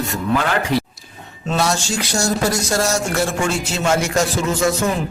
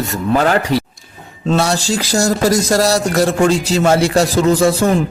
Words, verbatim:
मराठी. नाशिक शहर परिसरात घरफोडीची मालिका सुरूच असून